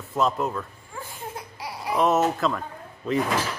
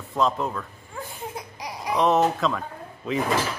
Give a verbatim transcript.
flop over. Oh, come on. What do you think?